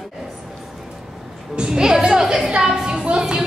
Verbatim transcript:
So if it stops, you will see